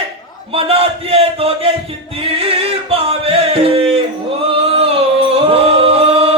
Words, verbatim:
मनात ये दोघे किती पावे.